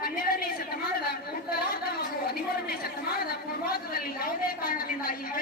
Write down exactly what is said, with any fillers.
ಹನ್ನೆರಡನೇ ಶತಮಾನದ ಉತ್ತರಾರ್ಧ ಹಾಗೂ ಹದಿಮೂರನೇ ಶತಮಾನದ ಪೂರ್ವಾರ್ಧದಲ್ಲಿ ಯಾವುದೇ ಕಾರಣದಿಂದಾಗಿ